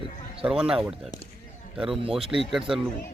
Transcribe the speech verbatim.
सर्वांना आवडतात. तर मोस्टली इकडचं